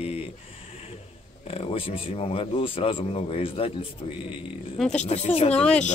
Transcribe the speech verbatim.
И в восемьдесят седьмом году сразу много издательств и ну, ты напечатали. Все знаешь.